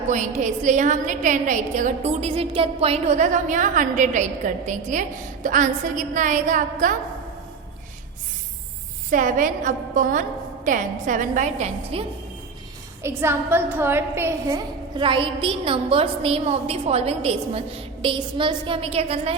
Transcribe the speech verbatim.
Point है, इसलिए यहाँ हमने टेन राइट किया। अगर टू डिजिट का पॉइंट होता तो हम यहाँ हंड्रेड राइट करते हैं। क्लियर? तो आंसर कितना आएगा आपका seven upon ten, seven by ten. Clear? Example third पे है, right the numbers name of the following decimal. Decimals के हमें क्या करना है,